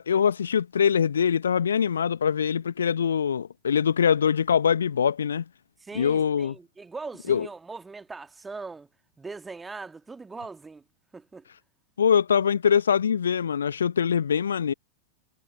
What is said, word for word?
Eu assisti o trailer dele, tava bem animado pra ver ele, porque ele é do, ele é do criador de Cowboy Bebop, né? E Sim, eu, sim. eu, Igualzinho, movimentação, desenhado, tudo igualzinho. pô, eu tava interessado em ver, mano. Achei o trailer bem maneiro.